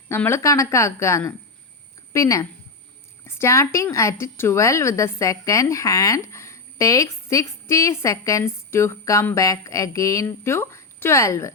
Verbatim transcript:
നമ്മൾ കണക്കാക്കുകയാണ്. പിന്നെ starting at twelve the second hand takes sixty seconds to come back again to twelve.